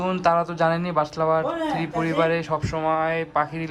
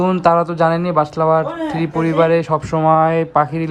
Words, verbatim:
তারা তো জানেনি বার্ডস লাভার থ্রি পরিবারে সবসময় পাখি